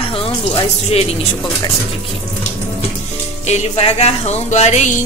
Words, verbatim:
agarrando as sujeirinhas. Deixa eu colocar isso aqui. Ele vai agarrando a areinha.